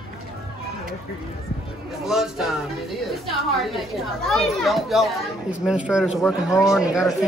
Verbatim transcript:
It's lunchtime. It is. It's not hard to make it home. Y'all, y'all. These administrators are working hard and got our